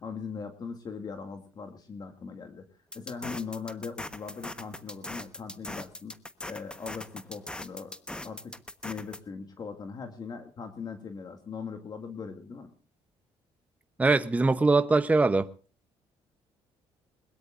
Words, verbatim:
Ama bizim de yaptığımız şöyle bir yaramazlık vardı, şimdi aklıma geldi. Mesela hani normalde okullarda bir kantin olur değil mi? Kantine gidersin, e, alırsın tostunu, artık meyve suyunu, çikolatanı, her şeyini kantinden temin edersin. Normal okullarda böyledir değil mi? Evet, bizim okulda hatta şey vardı.